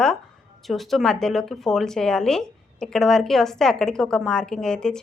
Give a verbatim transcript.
చూస్తూ మధ్యలోకి ఫోల్డ్ చేయాలి. ఇక్కడ వరకు వస్తే అక్కడికి ఒక మార్కింగ్ అయితే